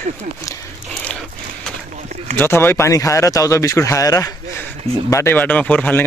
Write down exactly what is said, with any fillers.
जथाभावी पानी खाएर चाउचाउ बिस्कुट खाएर बाटै बाटोमा फोहोर फाल्ने